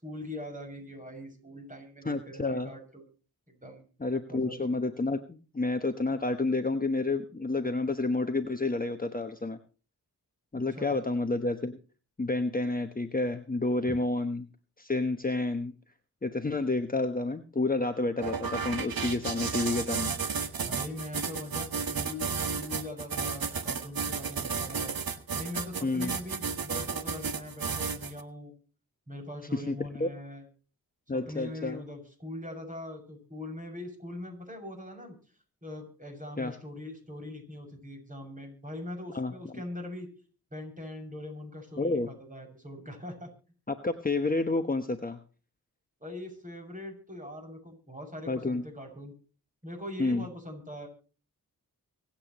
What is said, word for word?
School की याद आ गई कि भाई स्कूल टाइम में देखते थे अच्छा। भाई कार्टून एकदम। अरे मजा पूछो मत इतना। मैं तो इतना कार्टून देखा हूँ कि मेरे मतलब घर में बस रिमोट के पीछे ही लड़ाई होता था हर समय। मतलब अच्छा। क्या बताऊँ, मतलब जैसे बेन टेन है, ठीक है, डोरेमोन, सिन चैन, इतना देखता था मैं, पूरा रात बैठा रहता था फोन उसी के सामने, टीवी के सामने। भाई मैं तो मतलब स्कूल स्कूल जाता था, कार्टून के साथ ही बैठा रहा। भाई मैं तो सपने हम्म। में भी सोचता था कि मैं बेन टेन बन गया हूँ, मेरे पास डोरेमोन है। अच्छा सपने में भी अच्छा। मतलब स्कूल जाता था तो स्कूल में भी, स्कूल में पता है वो होता था ना, एग्जाम में क्या? स्टोरी स्टोरी लिखनी होती थी एग्जाम में, भाई मैं तो उस हाँ उसके हाँ। अंदर भी बेन टेन डोरेमोन का स्टोरी ओ, लिखाता था एपिसोड का। आपका फेवरेट वो कौन सा था भाई फेवरेट तो यार मेरे को बहुत सारे कार्टून? पसंद थे कार्टून। मेरे को ये हम्म। बहुत पसंद था,